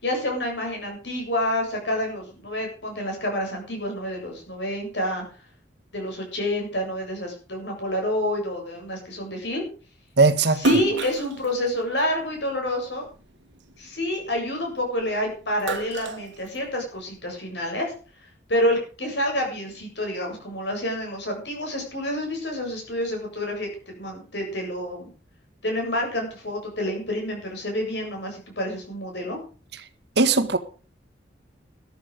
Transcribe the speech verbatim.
ya sea una imagen antigua, sacada en los noventa, ponte en las cámaras antiguas, ¿no? De los noventa, de los ochenta, ¿no? De esas, de una Polaroid o de unas que son de film. Exacto. Sí, es un proceso largo y doloroso. Sí, ayuda un poco el A I paralelamente a ciertas cositas finales, pero el que salga biencito, digamos, como lo hacían en los antiguos estudios. ¿Has visto esos estudios de fotografía que te, te, te, lo, te lo enmarcan tu foto, te la imprimen, pero se ve bien nomás y tú pareces un modelo? Eso, po-